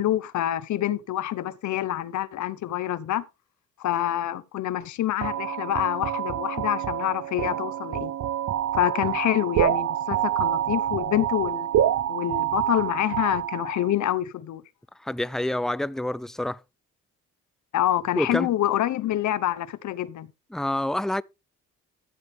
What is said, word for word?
ففي بنت واحدة بس هي اللي عندها الأنتي فيروس ده، فكنا ماشيين معاها الرحلة بقى واحدة بواحدة عشان نعرف هي هتوصل لإيه. فكان حلو يعني، المسلسل كان لطيف، والبنت وال... والبطل معاها كانوا حلوين قوي في الدور. دي حقيقة وعجبني برضه الصراحة. اه كان وكم حلو وقريب من اللعبة على فكرة جدا. اه واحلى حاجة